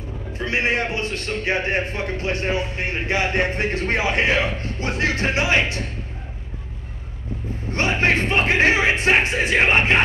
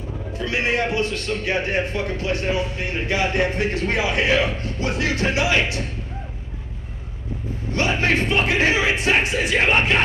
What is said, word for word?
From Minneapolis or some goddamn fucking place I don't mean a goddamn thing, because we are here with you tonight. Let me fucking hear it, Texas, you